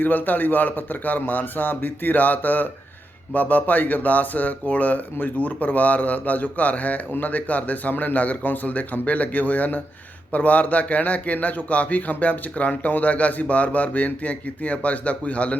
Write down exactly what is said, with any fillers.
ਵੀਰਵਲ ਢਾਲੀਵਾਲ ਪੱਤਰਕਾਰ ਮਾਨਸਾ। ਬੀਤੀ ਰਾਤ ਬਾਬਾ ਭਾਈ ਗੁਰਦਾਸ ਕੋਲ ਮਜ਼ਦੂਰ ਪਰਿਵਾਰ ਦਾ ਜੋ ਘਰ ਹੈ ਉਹਨਾਂ ਦੇ ਘਰ ਦੇ ਸਾਹਮਣੇ ਨਗਰ ਕੌਂਸਲ ਦੇ ਖੰਭੇ ਲੱਗੇ ਹੋਏ ਹਨ। ਪਰਿਵਾਰ ਦਾ ਕਹਿਣਾ ਹੈ ਕਿ ਇਹਨਾਂ 'ਚੋਂ ਕਾਫੀ ਖੰਭਿਆਂ ਵਿੱਚ ਕਰੰਟ ਆਉਂਦਾ ਹੈਗਾ। ਅਸੀਂ ਬਾਰ-ਬਾਰ ਬੇਨਤੀਆਂ ਕੀਤੀਆਂ ਪਰ ਇਸ ਦਾ ਕੋਈ ਹੱਲ